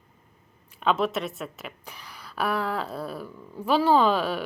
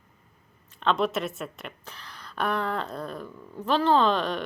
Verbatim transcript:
або тридцять три. Воно